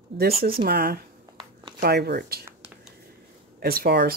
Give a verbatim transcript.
This is my favorite as far as